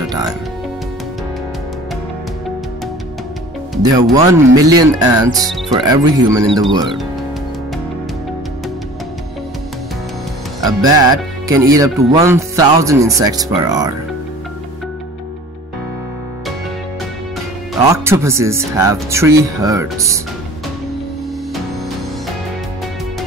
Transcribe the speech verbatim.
a time. There are one million ants for every human in the world. A bat can eat up to one thousand insects per hour. Octopuses have three hearts.